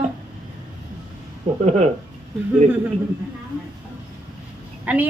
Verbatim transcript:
อันนี้